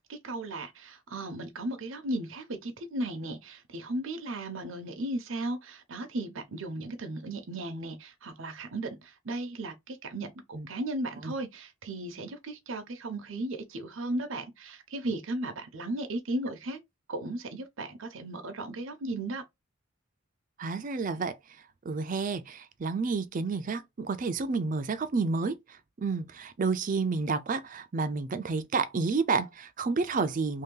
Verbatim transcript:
Cái câu là, ờ, "Mình có một cái góc nhìn khác về chi tiết này nè, thì không biết là mọi người nghĩ thì sao?" Đó, thì bạn dùng những cái từ ngữ nhẹ nhàng nè, hoặc là khẳng định đây là cái cảm nhận của Ừm, cá nhân bạn ừm, thôi, thì sẽ giúp cái cho cái không khí dễ chịu hơn đó bạn. Cái việc á mà bạn lắng nghe ý kiến người khác cũng sẽ giúp bạn có thể mở rộng cái góc nhìn đó. hóa ra là vậy. Ừ he, lắng nghe ý kiến người khác cũng có thể giúp mình mở ra góc nhìn mới. Ừm, đôi khi mình đọc á, mà mình vẫn thấy cạn ý bạn, không biết hỏi gì